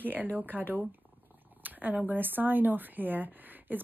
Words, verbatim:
a little cuddle, and I'm going to sign off here. It's